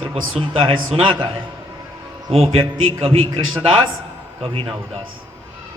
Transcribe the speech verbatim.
को सुनता है, सुनाता है, वो व्यक्ति कभी कृष्णदास कभी ना उदास।